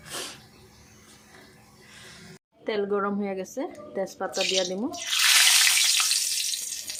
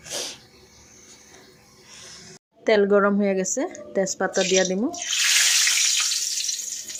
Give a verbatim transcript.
তেল গরম হয়ে গেছে, তেজপাতা দিয়া দিমু।